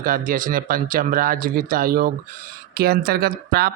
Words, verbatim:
का अध्यक्ष ने पंचम राज्य वित्त आयोग के अंतर्गत प्राप्त